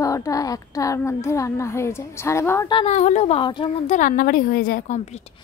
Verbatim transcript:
বারোটা একটার মধ্যে রান্না হয়ে যায়, সাড়ে বারোটা না হলেও বারোটার মধ্যে রান্নাবাড়ি হয়ে যায় কমপ্লিট।